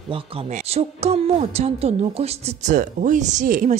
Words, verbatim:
わかめ。食感もちゃんと残しつつ美味しい。今